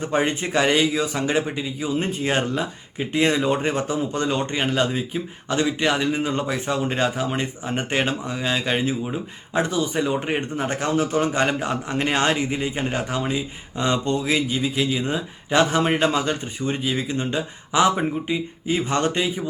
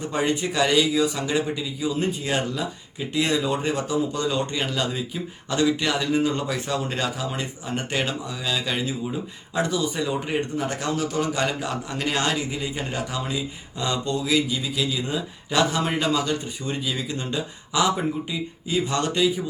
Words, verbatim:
പഴിച്ച് കരയുകയോ സങ്കടപ്പെട്ടിരിക്കുകയോ ഒന്നും ചെയ്യാറില്ല. കിട്ടിയ ലോട്ടറി പത്തോ മുപ്പതോ ലോട്ടറി ആണെങ്കിൽ അത് വിൽക്കും. അത് വിറ്റ് അതിൽ നിന്നുള്ള പൈസ കൊണ്ട് രാധാമണി അന്നത്തേടം കഴിഞ്ഞുകൂടും. അടുത്ത ദിവസം ലോട്ടറി എടുത്ത് നടക്കാവുന്നിടത്തോളം കാലം അങ്ങനെ ആ രീതിയിലേക്കാണ് രാധാമണി പോവുകയും ജീവിക്കുകയും ചെയ്യുന്നത്. രാധാമണിയുടെ മകൾ തൃശ്ശൂർ ജീവിക്കുന്നുണ്ട്. ആ പെൺകുട്ടി ഈ ഭാഗത്തേക്ക്